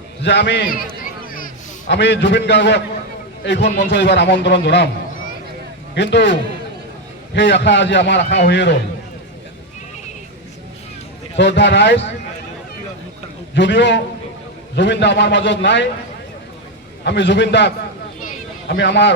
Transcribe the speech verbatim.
যে আমি আমি জুবিন গাৰ্গক এইখন মঞ্চ এবাৰ আমন্ত্ৰণ জনাম, কিন্তু সেই আশা আজি আমাৰ আশা হৈয়ে ৰ'ল। শ্ৰদ্ধা ৰাইজ, যদিও জুবিন দা আমাৰ মাজত নাই, আমি জুবিন দাক আমি আমাৰ